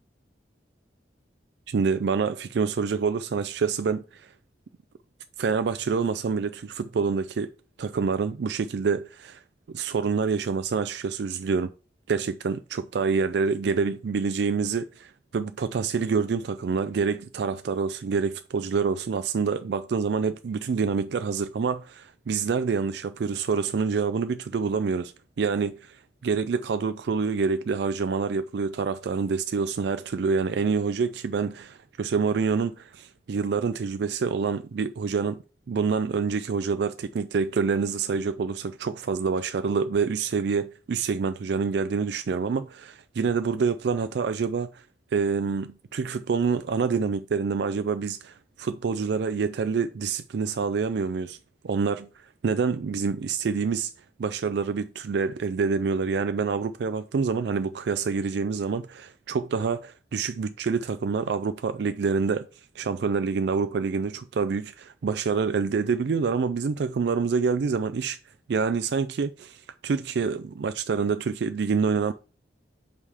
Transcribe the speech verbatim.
Şimdi bana fikrimi soracak olursan açıkçası ben Fenerbahçeli olmasam bile Türk futbolundaki takımların bu şekilde sorunlar yaşamasına açıkçası üzülüyorum. Gerçekten çok daha iyi yerlere gelebileceğimizi ve bu potansiyeli gördüğüm takımlar gerek taraftar olsun gerek futbolcular olsun aslında baktığın zaman hep bütün dinamikler hazır ama bizler de yanlış yapıyoruz sorusunun cevabını bir türlü bulamıyoruz. Yani gerekli kadro kuruluyor, gerekli harcamalar yapılıyor, taraftarın desteği olsun her türlü yani en iyi hoca ki ben Jose Mourinho'nun yılların tecrübesi olan bir hocanın bundan önceki hocalar, teknik direktörlerinizi de sayacak olursak çok fazla başarılı ve üst seviye, üst segment hocanın geldiğini düşünüyorum ama yine de burada yapılan hata acaba e, Türk futbolunun ana dinamiklerinde mi acaba biz futbolculara yeterli disiplini sağlayamıyor muyuz? Onlar neden bizim istediğimiz başarıları bir türlü el- elde edemiyorlar? Yani ben Avrupa'ya baktığım zaman hani bu kıyasa gireceğimiz zaman çok daha düşük bütçeli takımlar Avrupa liglerinde, Şampiyonlar Ligi'nde, Avrupa Ligi'nde çok daha büyük başarılar elde edebiliyorlar ama bizim takımlarımıza geldiği zaman iş yani sanki Türkiye maçlarında, Türkiye Ligi'nde oynanan